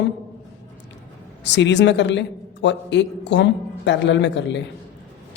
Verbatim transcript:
series में कर ले और एक को हम पैरेलल में कर ले,